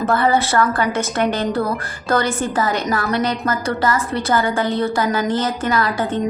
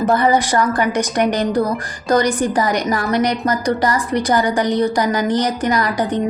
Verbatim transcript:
ಬಹಳ strong contestant ಎಂದು ತೋರಿಸಿದ್ದಾರೆ. ನಾಮಿನೇಟ್ ಮತ್ತು ಟಾಸ್ಕ್ ವಿಚಾರದಲ್ಲಿಯೂ ತನ್ನ ನಿಯತ್ತಿನ ಆಟದಿಂದ